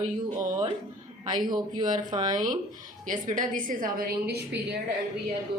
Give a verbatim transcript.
You all, I hope you are fine. Yes beta, this is our English period and we are going